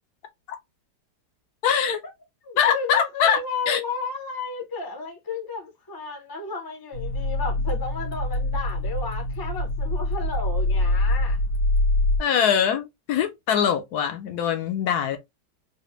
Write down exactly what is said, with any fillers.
เกิดอะไรขึ้นกับฉันนะทำไมอยู่ดีๆแบบเธอต้องมาโดนมันด่าด้วยวะแค่แบบฉันพูดฮัลโหลอย่างเงี้ยเออตลกว่ะโดนด่า